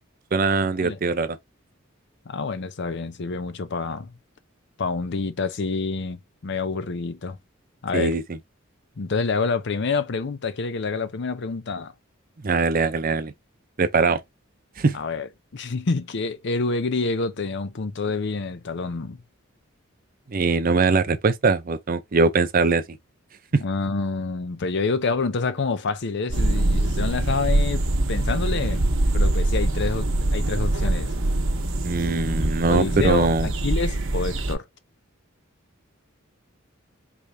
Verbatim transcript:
Suena divertido, la verdad. Ah, bueno, está bien, sirve mucho para un día así medio aburridito. A Sí, ver, sí, sí. entonces le hago la primera pregunta. ¿Quiere que le haga la primera pregunta? Hágale, hágale, hágale. Preparado. A ver, ¿qué héroe griego tenía un punto débil en el talón? ¿Y no me da la respuesta? ¿O tengo que yo pensarle así? Mm, pues yo digo que la pregunta está como fácil, ¿eh? Si, si usted no la sabe pensándole, pero pues sí, hay tres, op- hay tres opciones. Mm, no, Odiseo, pero... Aquiles o Héctor.